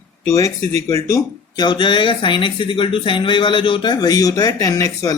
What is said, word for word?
To x is equal to क्या हो जाएगा, sine x is equal to sign Y वाला जो होता है वही होता है टेन एक्स वाला।